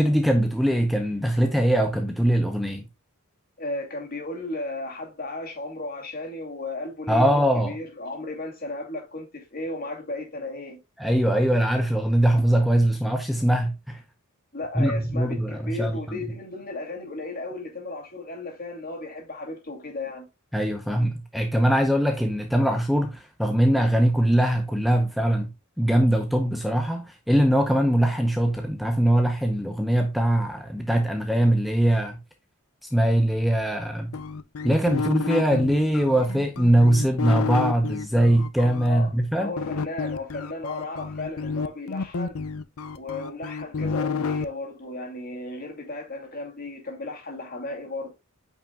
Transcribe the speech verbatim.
دي كانت بتقول ايه؟ كان دخلتها ايه او كانت بتقول ايه الاغنيه؟ آه، كان بيقول آه، حد عاش عمره عشاني وقلبه ليه نور اه كبير، عمري ما انسى انا قبلك كنت في ايه ومعاك بقيت انا ايه. ايوه ايوه، انا عارف الاغنيه دي، حافظها كويس بس ما اعرفش اسمها. لا هي اسمها مشهور بالكبير، شعبي. ودي دي من ضمن الاغاني القليله قوي اللي تامر عاشور غنى فيها ان هو بيحب حبيبته وكده يعني. ايوه فاهم. آه، كمان عايز اقول لك ان تامر عاشور رغم ان اغانيه كلها كلها فعلا جامده وطب بصراحه، الا ان هو كمان ملحن شاطر. انت عارف ان هو لحن الاغنيه بتاع بتاعت انغام اللي هي اسمها ايه، اللي هي اللي هي كانت بتقول فيها ليه وافقنا وسيبنا بعض ازاي كمان، اه عارفها؟ هو فنان، هو فنان، اه انا اعرف فعلا ان هو بيلحن وملحن كذا اغنيه برضه يعني، غير بتاعت انغام دي كان بيلحن لحماقي برضه.